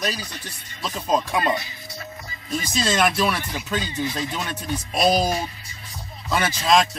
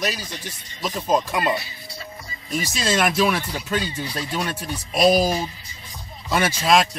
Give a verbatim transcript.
Ladies are just looking for a come up. And you see they're not doing it to the pretty dudes. They're doing it to these old, unattractive